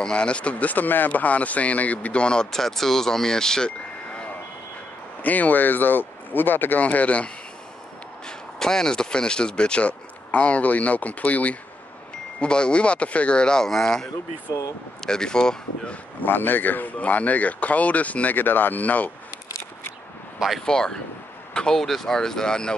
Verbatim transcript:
Oh, man, this the this the man behind the scene. They be doing all the tattoos on me and shit. Anyways, though, we about to go ahead and plan is to finish this bitch up. I don't really know completely. We about, we about to figure it out, man. It'll be full. It'll be full? Yeah. My nigga, my nigga, coldest nigga that I know. By far, coldest artist that I know.